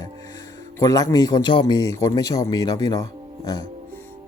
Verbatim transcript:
คนรักมีคนชอบมีคนไม่ชอบมีเนาะพี่เนาะอ่า